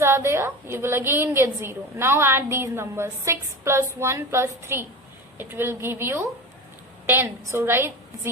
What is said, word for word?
are there, you will again get zero. Now add these numbers. six plus one plus three, it will give you ten. So write zero.